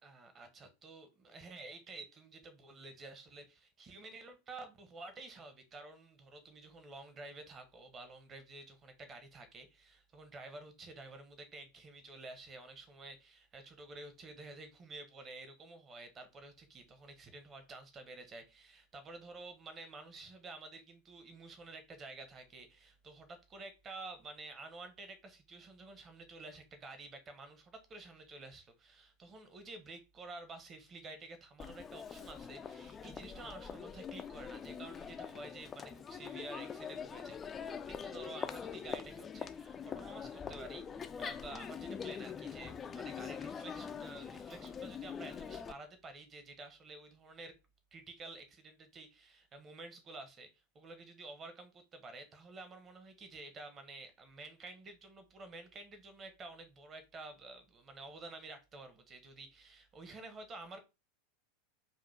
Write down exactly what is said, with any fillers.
আহ, আচ্ছা তো হ্যাঁ, এইটাই তুমি যেটা বললে যে আসলে হিউম্যান এররটা হওয়াটাই স্বাভাবিক, কারণ ধরো তুমি যখন লং ড্রাইভে থাকো বা লং ড্রাইভে যখন একটা গাড়ি থাকে, তখন ড্রাইভার হচ্ছে ড্রাইভারের মধ্যে একটা একঘেয়েমি চলে আসে অনেক সময়। আহ, ছোট করে হচ্ছে দেখা যায় ঘুমিয়ে পড়ে, এরকমও হয়। তারপরে হচ্ছে কি তখন অ্যাক্সিডেন্ট হওয়ার চান্সটা বেড়ে যায়। তারপরে ধরো মানে মানুষ হিসেবে আমাদের কিন্তু ইমোশনের একটা জায়গা থাকে। তো হঠাৎ করে একটা মানে আনওয়ান্টেড একটা সিচুয়েশন যখন সামনে চলে আসে, একটা গাড়ি বা একটা মানুষ হঠাৎ করে সামনে চলে আসলো, তখন ওই যে ব্রেক করার বা সেফলি গাড়িটাকে থামানোর একটা অপশন আছে, এই জিনিসটা অনেক সময় মাথায় ক্লিক করে না, যে কারণে যেটা হয় যে মানে খুব সিভিয়ার অ্যাক্সিডেন্ট হয়ে যায়। কিন্তু ধরো আমরা যদি গাড়িটাকে হচ্ছে অটোনমাস করতে পারি, আহ, বা আমার যেটা প্ল্যান আর কি, যে মানে গাড়ির রিফ্লেক্স রিফ্লেক্সটা যদি আমরা এত বেশি বাড়াতে পারি যে যেটা আসলে ওই ধরনের ক্রিটিক্যাল অ্যাক্সিডেন্টের যেই মোমেন্টস গুলো আছে ওগুলোকে যদি ওভারকাম করতে পারে, তাহলে আমার মনে হয় কি যে এটা মানে ম্যানকাইন্ডের জন্য, পুরো ম্যানকাইন্ডের জন্য একটা অনেক বড় একটা আহ, মানে অবদান আমি রাখতে পারবো। যে যদি ওইখানে হয়তো আমার